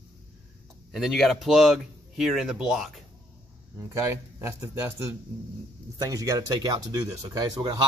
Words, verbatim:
And then you got a plug here in the block. Okay, that's the that's the things you got to take out to do this. Okay, so we're gonna hot